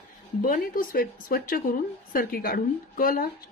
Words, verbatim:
ब ने तो स्वच्छ करून सरकी काढून क ला